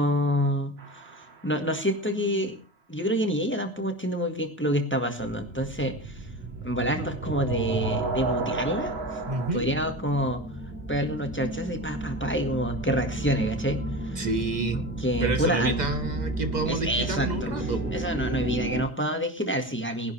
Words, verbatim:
no, no siento que. Yo creo que ni ella tampoco entiende muy bien lo que está pasando. Entonces, en volar esto es como de, de mutearla. Ujú. Podríamos como pegarle unos charchazos y pa, pa, pa, y como que reaccione, ¿cachai? Sí, Que pero eso no puta. evita que podamos Es, digitarnos un exacto. rato, po. Eso no, no evita que nos podamos digitar. Sí, a mí